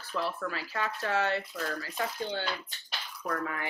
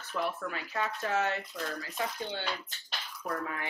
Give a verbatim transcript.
works well for my cacti, for my succulents, for my